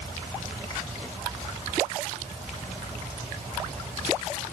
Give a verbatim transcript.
(no speech)